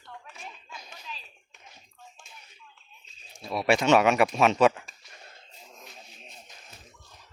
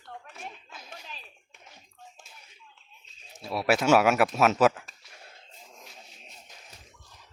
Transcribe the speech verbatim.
ออกไปทั้งหนอกกันกับหอนพด